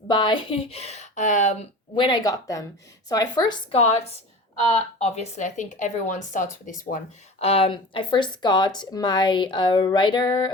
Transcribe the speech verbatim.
by um, when I got them. So I first got, uh, obviously, I think everyone starts with this one. Um, I first got my uh, Rider